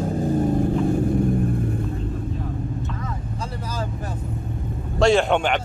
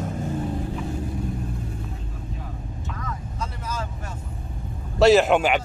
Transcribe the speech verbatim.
تعال خلي معايا ابو فيصل. طيحهم يا عبد